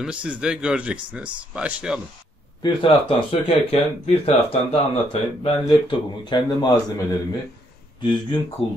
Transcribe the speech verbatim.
Siz de göreceksiniz. Başlayalım. Bir taraftan sökerken bir taraftan da anlatayım. Ben laptopumu, kendi malzemelerimi düzgün kullanıyorum.